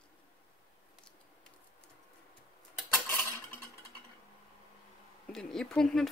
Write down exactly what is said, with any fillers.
Den I-Punkt mit